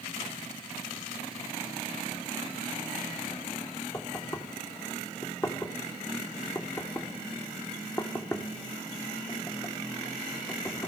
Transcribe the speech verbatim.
(no speech)